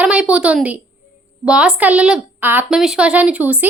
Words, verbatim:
అయిపోతుంది. బాస్ కళ్ళలో ఆత్మవిశ్వాసాన్ని చూసి